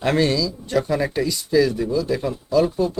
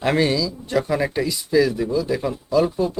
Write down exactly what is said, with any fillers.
আমি যখন একটা স্পেস দিব, দেখুন অল্প